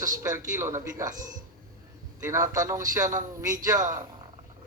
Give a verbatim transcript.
per kilo na bigas. Tinatanong siya ng media,